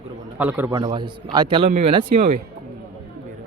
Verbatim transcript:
పాలకూర బండ వాసేస్తారు. ఆ తెల్ల మీవేనా సీమవే?